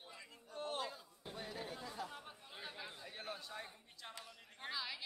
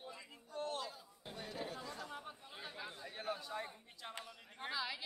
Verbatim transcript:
এই যে লন সাহেব বিছানা লন এদিকে